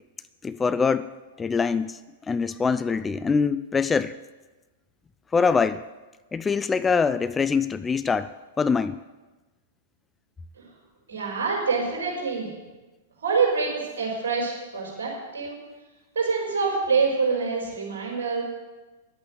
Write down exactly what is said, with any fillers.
We forgot deadlines and responsibility and pressure for a while. It feels like a refreshing st- restart for the mind.